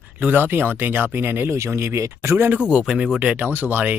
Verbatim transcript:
လူသားဖြစ်အောင်တင် जा ပေးနိုင်တယ်လို့ယုံကြည်ပြီးအထူးတန်းတစ်ခုကိုဖွင့်ပေးဖို့အတွက်တောင်းဆိုပါတယ်